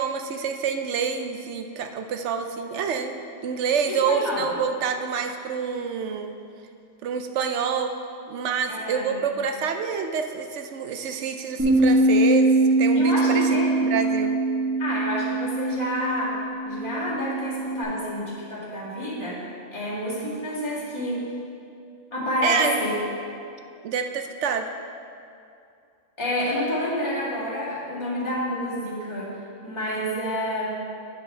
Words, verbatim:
como assim, sem ser inglês, e o pessoal assim, é, inglês, ou se não voltado mais para um, para um espanhol, mas eu vou procurar, sabe, esses, esses hits assim, franceses, que tem um beat parecido no Brasil. Ah, eu acho que você já, já deve ter escutado assim no TikTok da vida, é música em francês que aparece. É, deve ter escutado. É, eu não tô lembrando agora o nome da música, mas é.